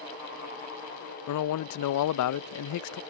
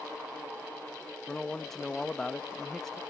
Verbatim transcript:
Ronald wanted to know all about it, and Hicks